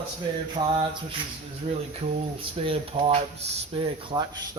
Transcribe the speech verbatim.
Spare parts, which is, is really cool. Spare pipes, spare clutch stuff.